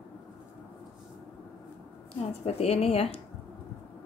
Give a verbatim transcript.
Nah, seperti ini ya.